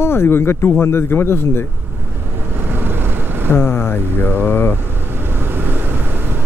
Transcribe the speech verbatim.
ఇదిగో ఇంకా two hundred kilometres ఉంది. అయ్యో